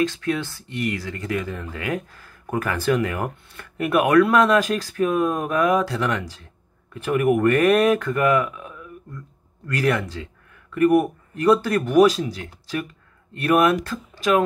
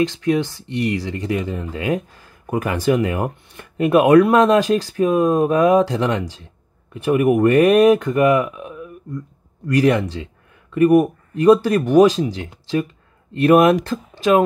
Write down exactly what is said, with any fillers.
셰익스피어's is 이렇게 돼야 되는데 그렇게 안 쓰였네요. 그러니까 얼마나 셰익스피어가 대단한지, 그렇죠? 그리고 왜 그가 위대한지, 그리고 이것들이 무엇인지, 즉 이러한 특정